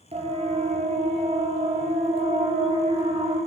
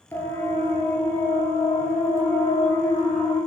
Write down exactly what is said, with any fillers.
(no speech)